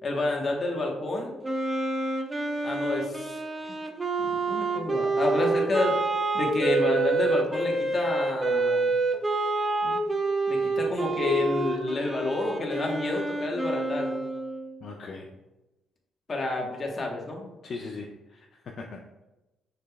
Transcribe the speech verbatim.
el barandal del balcón. Ah, no, es. Habla acerca de que el barandal del balcón le quita. Le quita como que el, el valor o que le da miedo tocar el barandal. Ok. Para, ya sabes, ¿no? Sí, sí, sí.